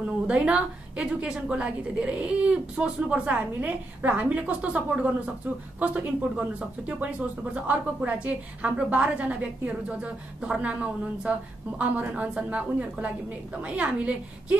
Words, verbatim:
हुँदैन। एजुकेसनको लागि चाहिँ धेरै सोच्नुपर्छ हामीले र हामीले कस्तो सपोर्ट गर्न सक्छौँ, कस्तो इनपुट गर्न सक्छौँ त्यो पनि सोच्नुपर्छ। अर्को कुरा चाहिँ हाम्रो बाह्रजना व्यक्तिहरू जो जो धरनामा हुनुहुन्छ, आमरण अनसनमा, उनीहरूको लागि पनि एकदमै हामीले के